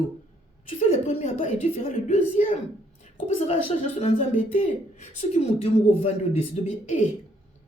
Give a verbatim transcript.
Tu fais le premier pas et tu feras le deuxième. Comment ça va changer sur l'ensemble? Ce qui m'a dit, je vais décider, eh,